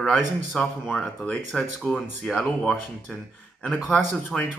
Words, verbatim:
a rising sophomore at the Lakeside School in Seattle, Washington, and a class of twenty